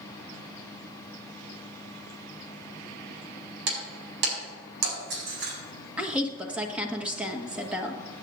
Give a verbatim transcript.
I hate books I can't understand, said Belle.